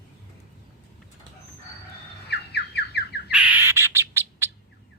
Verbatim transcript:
(no speech)